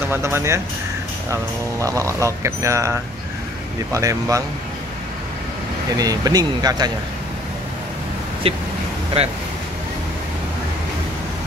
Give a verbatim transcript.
teman-teman ya. Kalau mak-mak loketnya di Palembang, ini bening kacanya, sip, keren.